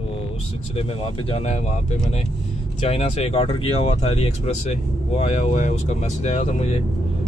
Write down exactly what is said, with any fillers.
तो उस सिलसिले में वहाँ पे जाना है। वहाँ पे मैंने चाइना से एक ऑर्डर किया हुआ था अली एक्सप्रेस से, वो आया हुआ है, उसका मैसेज आया था मुझे